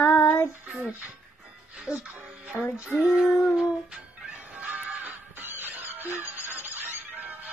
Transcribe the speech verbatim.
I do.